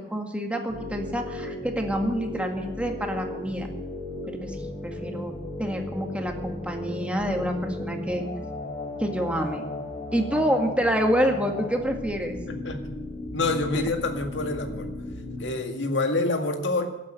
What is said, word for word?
Podemos ir de a poquito, así sea que tengamos literalmente para la comida. Pero sí, prefiero tener como que la compañía de una persona que, que yo ame. Y tú, te la devuelvo, ¿tú qué prefieres? No, yo me iría también por el amor. Eh, igual el amor todo